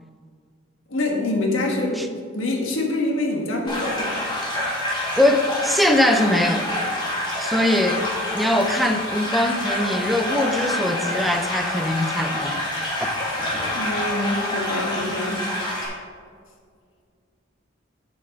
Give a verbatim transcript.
那你们家是没是不是因为你们家没有？我现在是没有，所以你要我看，你光凭你肉目之所及来猜，肯定猜不到。